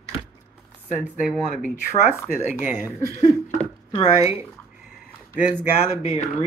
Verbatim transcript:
since they want to be trusted again, right? There's got to be a